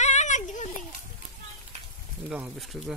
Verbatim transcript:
Don't have to